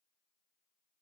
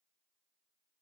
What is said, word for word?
(no speech)